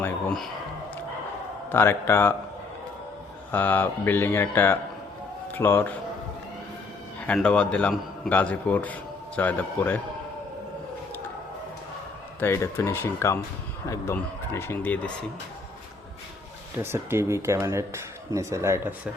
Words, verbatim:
আসসালামাইকুম। তার একটা বিল্ডিংয়ের একটা ফ্লোর হ্যান্ডওভার দিলাম গাজীপুর জয়দেবপুরে। তাই এটা ফিনিশিং কাম একদম ফিনিশিং দিয়ে দিছি। এটা হচ্ছে টিভি ক্যাবিনেট, নিচে লাইট আছে।